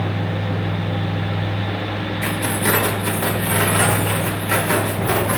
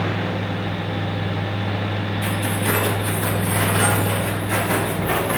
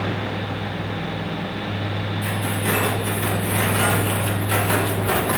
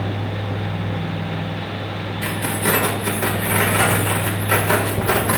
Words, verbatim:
(no speech)